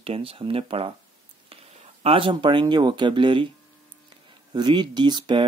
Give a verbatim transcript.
Tense हमने पढ़ा। आज हम पढ़ेंगे वोकैबुलरी। Read these